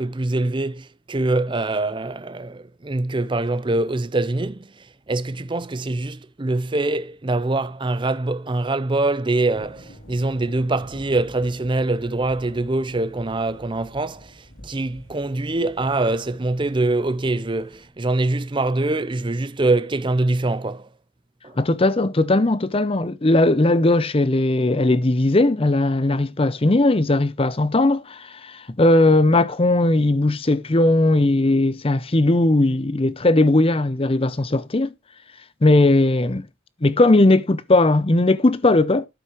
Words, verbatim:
peu plus élevé que, euh, que par exemple aux États-Unis. Est-ce que tu penses que c'est juste le fait d'avoir un ras-le-bol un ras-le-bol des, euh, disons, des deux partis euh, traditionnels de droite et de gauche euh, qu'on a, qu'on a en France qui conduit à euh, cette montée de OK, je veux, j'en ai juste marre d'eux, je veux juste euh, quelqu'un de différent, quoi. Ah, tota- totalement, totalement. La, la gauche, elle est, elle est divisée, elle a- elle n'arrive pas à s'unir, ils n'arrivent pas à s'entendre. Euh, Macron, il bouge ses pions, il- c'est un filou, il, il est très débrouillard, il arrive à s'en sortir. Mais, mais comme il n'écoute pas, il n'écoute pas le peuple,